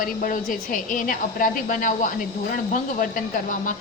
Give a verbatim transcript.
પરિબળો જે છે એને અપરાધી બનાવવા અને ધોરણભંગ વર્તન કરવામાં